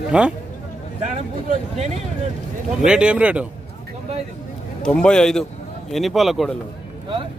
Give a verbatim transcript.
Rate ఏం rate? తొంభై ఐదు. ఎన్ని పాల కోడలు?